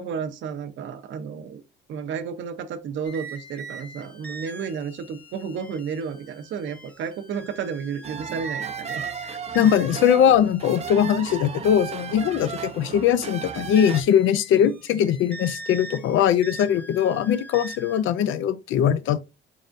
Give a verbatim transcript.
ほらさ、なんか、あの、まあ、外国の方って堂々としてるからさ、もう眠いならちょっとごふんごふん寝るわみたいな、そういうのやっぱ外国の方でもゆる許されないのかね。なんかね、それはなんか夫が話してたけど、その日本だと結構昼休みとかに昼寝してる、席で昼寝してるとかは許されるけど、アメリカはそれはダメだよって言われたっ